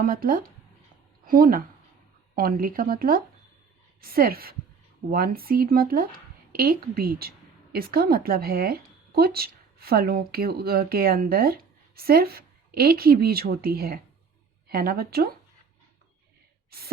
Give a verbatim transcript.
मतलब होना, ओनली का मतलब सिर्फ, वन सीड मतलब एक बीज। इसका मतलब है कुछ फलों के के अंदर सिर्फ एक ही बीज होती है, है ना बच्चों।